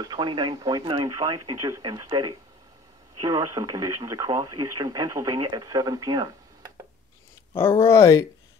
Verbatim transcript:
twenty-nine point nine five inches and steady. Here are some conditions across eastern Pennsylvania at seven p m All right.